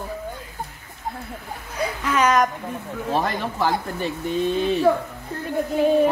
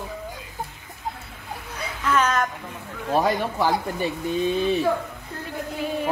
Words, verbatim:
ขอให้น้องขวัญเป็นเด็กดีเป็นเด็กเลว